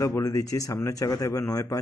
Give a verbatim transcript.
বলে দিচ্ছি, সামনের চাকাতে থাকবে নয় পাঁচ